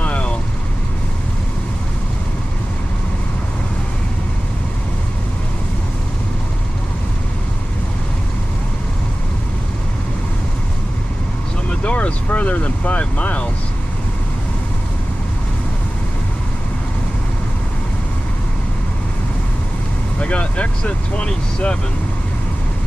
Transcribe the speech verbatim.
mile. So Medora is further than five miles. I got exit twenty-seven.